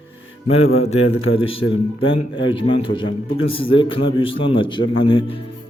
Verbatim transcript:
Merhaba değerli kardeşlerim, ben Ercüment Hocam. Bugün sizlere kına büyüsünü anlatacağım. Hani